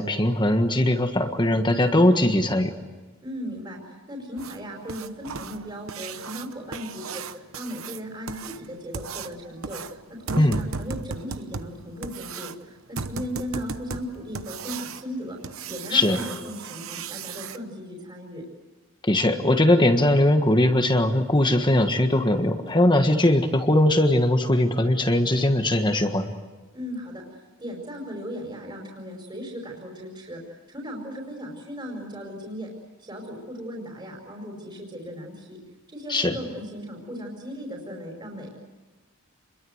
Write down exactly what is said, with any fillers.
平衡激励和反馈，让大家都积极参与。嗯，明白。那平台呀会用分层目标和成长伙伴机制，让每个人按自己的节奏获得成就。那同时嗯，啊，团队整体也能同步进步。那成员间呢互相鼓励和分享心得，也能让是，氛围更平衡，大家都更积极参与。的确，我觉得点赞、留言鼓励和这样和故事分享区都很有用。还有哪些具体的互动设计能够促进团队成员之间的正向循环？嗯，好的。点赞和留言呀，让成员随时感受支持。成长故事分享区呢，能交流经验；小组互助问答呀，帮助及时解决难题。这些互动是。能形成互相激励的氛围，让每